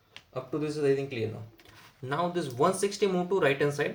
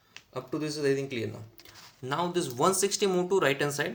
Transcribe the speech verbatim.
Up to this is I think clear now. Now this one sixty move to right hand side.